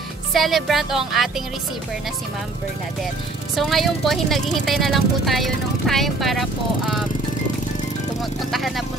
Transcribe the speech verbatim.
celebrant o ang ating receiver na si Ma'am Bernadette. So ngayon po, naghihintay na lang po tayo ng time para po um, puntahan na po